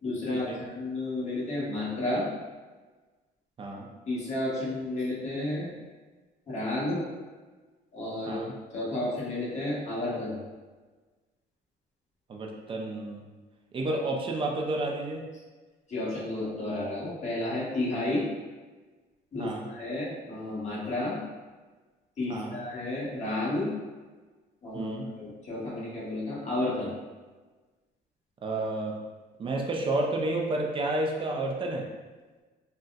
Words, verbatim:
दूसरा ऑप्शन ले लेते हैं मात्रा। हाँ। तीसरा ऑप्शन ले लेते हैं राग। और हाँ। चौथा ऑप्शन ले लेते हैं आवर्तन। आवर्तन। एक बार ऑप्शन वापस दोहरा दीजिए। जी ऑप्शन दो दोहरा रहा हूँ। पहला है तिहाई। हाँ। दूसरा है अ, मात्रा। हाँ। तीसरा है राग। हम्म। और चौथा मैंने क्या बोला था, आवर्तन। अ, मैं इसका श्योर तो नहीं हूँ, पर क्या है इसका आवर्तन है?